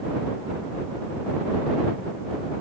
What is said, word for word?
(no speech)